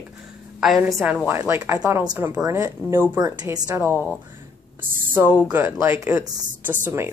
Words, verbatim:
I understand why. Like, I thought I was gonna burn it. No burnt taste at all. So good. Like, it's just amazing.